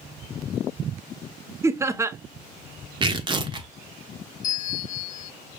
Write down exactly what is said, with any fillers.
(no speech)